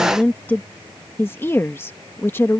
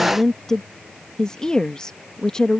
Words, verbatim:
limped to his ears, which had